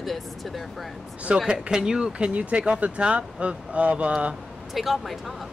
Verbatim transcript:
this to their friends. So okay? can, can you can you take off the top of of uh? Take off my top.